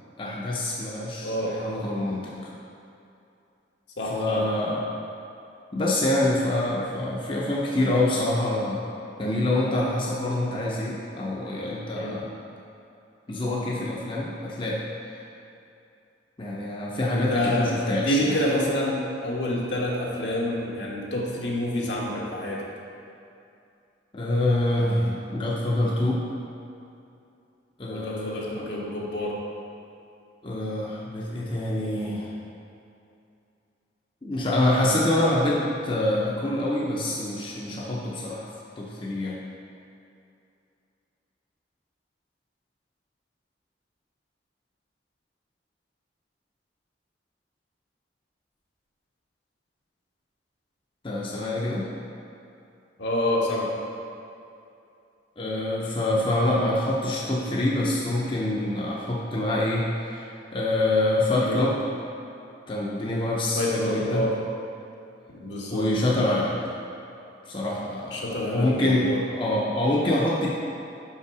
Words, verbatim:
أحداث ملهاش أي اه علاقة بالمنطق. ف صح فعلا. بس يعني ف... ففي أفلام كتير أوي بصراحة جميلة، وأنت على حسب برضه أنت عايز إيه، أو أنت ذوقك إيه في الأفلام هتلاقي. يعني في حاجات أكيد ما ده اديني شفتهاش. كده مثلا اول ثلاث افلام، يعني توب ثلاثة موفيز عجبك في حياتك. أه... جاد فاذر تو. ذا جاد فاذر أه... اتنين جبار. أه... حبيت إيه تاني؟ مش أنا حسيت إن أنا حبيت أه... كول أوي، بس مش مش هحطه بصراحة في التوب ثري يعني. أنت سامعني كده؟ اه سامع. أه... ف... فلا ما اتحطش توب ثري، بس ممكن أحط معاه إيه، أه... فات كلاب. كان مديني فايبس فايت حلوة كلاب جدا. اه بالظبط. وشاتر ايلاند بصراحة. شاتر ايلاند وممكن جبار. اه او ممكن احط